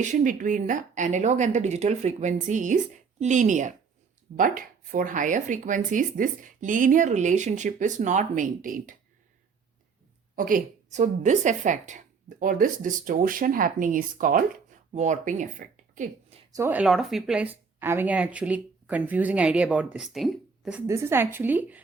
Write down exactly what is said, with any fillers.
relation between the analog and the digital frequency is linear. But for higher frequencies, this linear relationship is not maintained. Okay, so this effect or this distortion happening is called warping effect. Okay, so a lot of people are having an actually confusing idea about this thing. This, this is actually